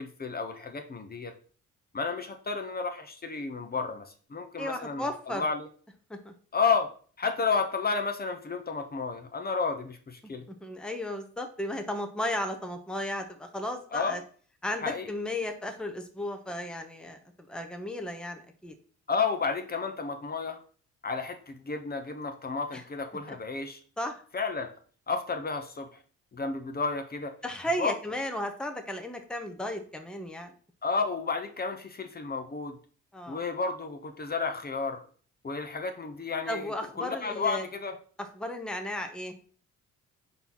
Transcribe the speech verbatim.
فلفل أو الحاجات من ديّة، ما أنا مش هاضطر إن أنا أروح أشتري من برّه مثلًا، ممكن أيوه مثلًا هتطلّع هتوفّر. لي آه، حتى لو هتطلّع لي مثلًا في اليوم طماطماية، أنا راضي مش مشكلة. أيوه بالضبط، ما هي طماطماية على طماطماية هتبقى خلاص بقى آه، عندك حقيقي. كمية في آخر الأسبوع، فيعني هتبقى جميلة يعني أكيد. آه، وبعدين كمان طماطماية على حتّة جبنة، جبنة بطماطم كده آكلها بعيش، صح. فعلًا أفطر بيها الصبح جنب بيضاية كده صحية و كمان وهتساعدك على إنك تعمل diet كمان يعني. آه، وبعدين كمان في فلفل موجود، آه. وبرضه كنت زارع خيار، والحاجات من دي طب يعني ك وأخبار كلّها على بعض ال كده أخبار النعناع إيه؟